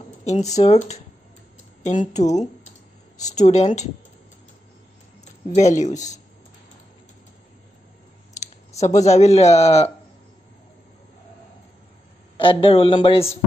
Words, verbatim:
insert into student values. Suppose I will uh, add the roll number is